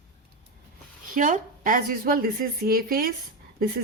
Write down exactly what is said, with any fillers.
Here as usual this is A face, this is